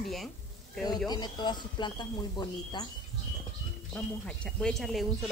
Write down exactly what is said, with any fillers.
bien, creo Pero yo. Tiene todas sus plantas muy bonitas. Vamos a echar, voy a echarle un solo